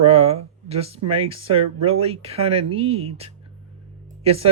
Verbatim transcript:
just makes it really kind of neat. It's a